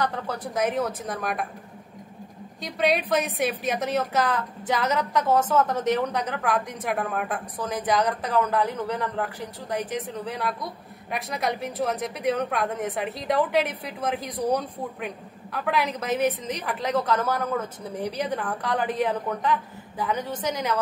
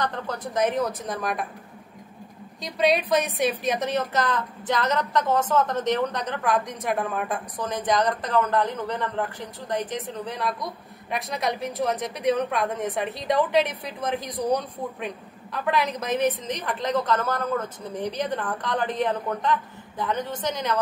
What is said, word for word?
అతను కొంచెం ధైర్యం వచ్చిందనమాట. He prayed for his safety. అతని యొక్క జాగ్రత్త కోసం అతను దేవుని దగ్గర ప్రార్థించాడు అనమాట. సో నేను జాగ్రత్తగా ఉండాలి, నువ్వే నన్ను రక్షించు, దయచేసి నువ్వే నాకు రక్షణ కల్పించు అని చెప్పి దేవునికి ప్రార్థన చేశాడు. He doubted if it were his own foot print. అప్పుడు ఆయనకి భయం వేసింది, అట్లాగే ఒక అనుమానం కూడా వచ్చింది, మేబీ అది నా కాలు అడిగే అనుకుంటా, దాన్ని చూసే నేను